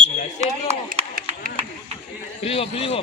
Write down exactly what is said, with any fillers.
Primo, primo.